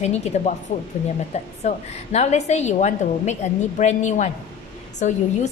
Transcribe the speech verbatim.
Ini kita buat food punya method. So now let's say you want to make a brand new one. So you use